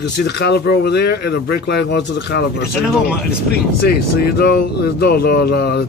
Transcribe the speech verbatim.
You see the caliper over there, and the brake line goes to the caliper. So you know, the spring. See, so you know, no, no, no.